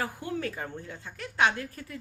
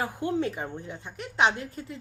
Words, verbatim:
home maker মহিলা থাকে তাদের ক্ষেত্রে